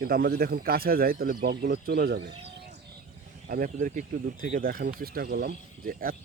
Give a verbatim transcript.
কিন্তু আমরা যদি এখন কাছে যাই তাহলে বকগুলো চলে যাবে। আমি আপনাদেরকে একটু দূর থেকে দেখানোর চেষ্টা করলাম যে এত